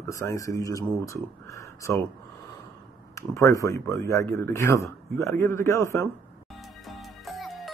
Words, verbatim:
the same city you just moved to. So I pray for you, brother. You gotta get it together. You gotta get it together, family.